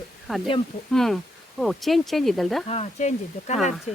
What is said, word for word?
ಕೆಂಪು. ಹ್ಮ್. ಓ change change ಇದಲ್ದ? ಹಾ change ಇದ್ದು ಕಲರ್ ಚೇಂಜ್.